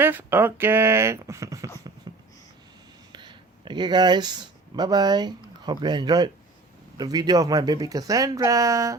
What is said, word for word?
Okay. Okay, guys. Bye bye. Hope you enjoyed the video of my baby Cassandra.